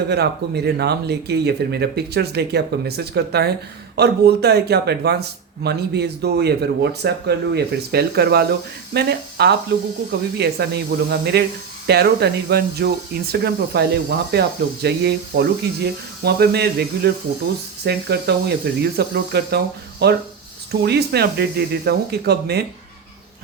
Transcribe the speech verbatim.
अगर आपको मेरे नाम लेके या फिर मेरा पिक्चर्स लेके आपको मैसेज करता है और बोलता है कि आप एडवांस मनी भेज दो या फिर व्हाट्सएप कर लो या फिर स्पेल करवा लो, मैंने आप लोगों को कभी भी ऐसा नहीं बोलूँगा। मेरे टैरोट अनिर्बान जो इंस्टाग्राम प्रोफाइल है वहाँ पे आप लोग जाइए, फॉलो कीजिए। वहाँ पे मैं रेगुलर फ़ोटोज़ सेंड करता हूँ या फिर रील्स अपलोड करता हूँ और स्टोरीज़ में अपडेट दे देता हूँ कि कब मैं